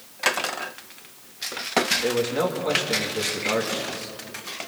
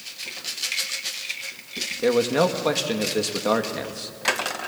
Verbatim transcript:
There was no question of this with Archias.